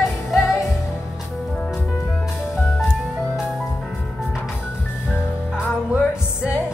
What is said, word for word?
I'm worth saying.